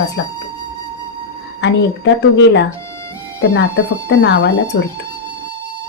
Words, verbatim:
लागतो आणि एकदा तो गेला तर नातं फक्त नावालाच उरतं.